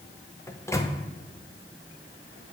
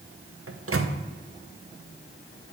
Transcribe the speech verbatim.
(no speech)